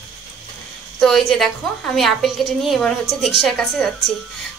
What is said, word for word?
তো এই যে দেখো আমি আপেল কেটে নিয়ে এবার হচ্ছে দীক্ষার কাছে যাচ্ছি।